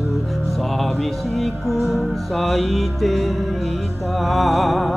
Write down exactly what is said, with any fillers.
寂しく咲いていた